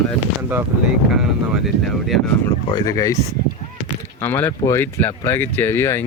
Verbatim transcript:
ടോപ്പിൽ കാണുന്ന മലയില്ല, അവിടെയാണ് നമ്മൾ പോയത് ഗൈസ്. നമ്മളെ പോയിട്ടില്ല, അപ്പോഴേക്ക് ചെവി